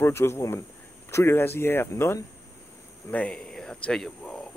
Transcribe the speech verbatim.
virtuous woman treated as he hath none, man, I tell you, boy.